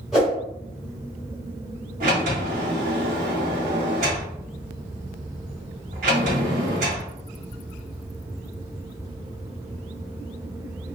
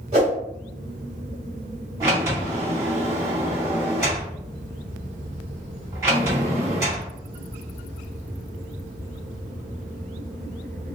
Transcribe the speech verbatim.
(no speech)